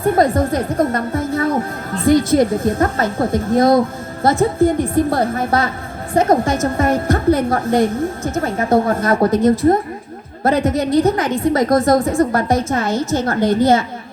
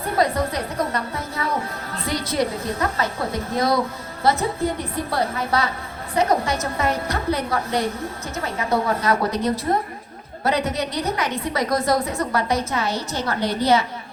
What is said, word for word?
Xin mời dâu rể sẽ cùng nắm tay nhau di chuyển về phía tháp bánh của tình yêu. Và trước tiên thì xin mời hai bạn sẽ cùng tay trong tay thắp lên ngọn nến trên chiếc bánh gato ngọt ngào của tình yêu trước. Và để thực hiện nghi thức này thì xin mời cô dâu sẽ dùng bàn tay trái che ngọn nến đi ạ.